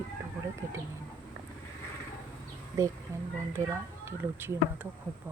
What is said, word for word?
একটু করে কেটে নিন। দেখবেন বন্ধুরা এটি লুচির মতো খুব